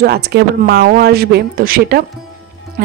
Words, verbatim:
আজকে আবার মাও আসবে, তো সেটা